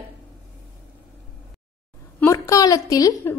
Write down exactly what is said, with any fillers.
முற்காலத்தில்